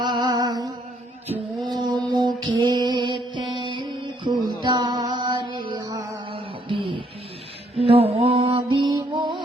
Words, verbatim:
চুমুখে তেন খুদার হাবি নবী।